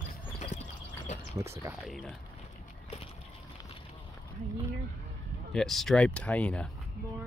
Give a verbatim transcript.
Looks like a hyena. Hyena? Yeah, striped hyena.